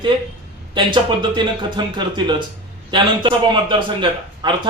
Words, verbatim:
ते त्यांच्या पद्धतीने कथन करतीलच. त्यानंतर मतदारसंघात अर्थात